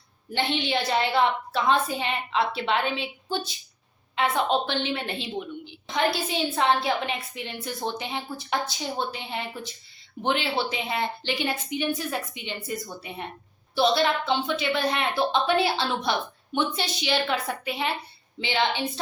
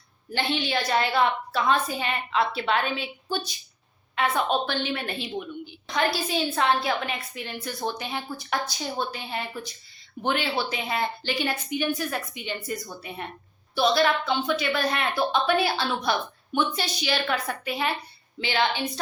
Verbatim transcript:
नहीं लिया जाएगा। आप कहाँ से हैं, आपके बारे में कुछ ऐसा ओपनली मैं नहीं बोलूँगी। हर किसी इंसान के अपने एक्सपीरियंसेस होते हैं, कुछ अच्छे होते हैं, कुछ बुरे होते हैं, लेकिन एक्सपीरियंसेस एक्सपीरियंसेस होते हैं। तो अगर आप कंफर्टेबल हैं तो अपने अनुभव मुझसे शेयर कर सकते हैं। मेरा इंस्टा